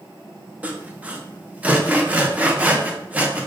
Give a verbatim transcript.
(no speech)